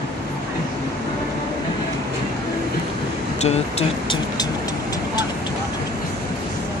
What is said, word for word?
Da, da, da, da.